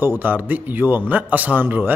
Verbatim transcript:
तो उतार दी यो हमने आसान रो है।